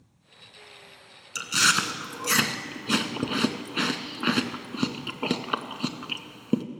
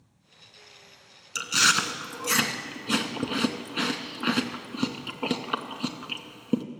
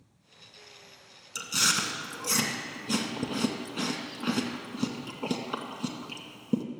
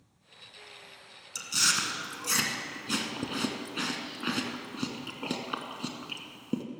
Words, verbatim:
(no speech)